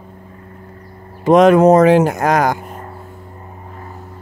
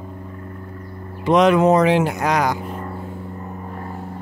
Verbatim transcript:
Blood warning. Ah.